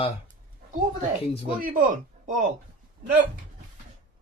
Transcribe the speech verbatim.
Uh, Go over there. The Kingsman. Go your bun. Ball. No.